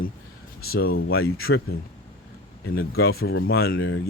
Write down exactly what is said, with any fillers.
So why you tripping? And the girlfriend reminded her,